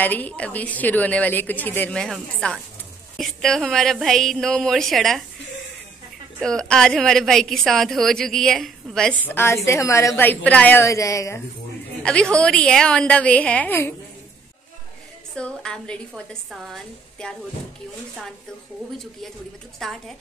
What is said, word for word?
अभी शुरू होने वाली है कुछ ही देर में। हम साथ इस तो हमारा भाई नो मोर छड़ा, तो आज हमारे भाई की साथ हो चुकी है। बस आज से हमारा भाई पराया हो जाएगा। अभी हो रही है, ऑन द वे है। सो I am ready for the सांत। तैयार हो चुकी हूँ, सांत हो भी चुकी है थोड़ी, मतलब स्टार्ट है।